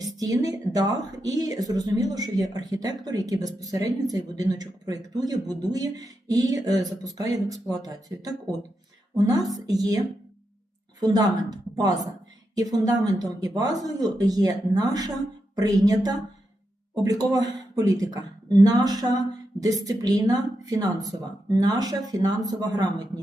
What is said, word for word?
стіни, дах, і зрозуміло, що є архітектор, який безпосередньо цей будиночок проєктує, будує і запускає в експлуатацію. Так от, у нас є фундамент, база, і фундаментом і базою є наша прийнята облікова політика, наша дисципліна фінансова, наша фінансова грамотність.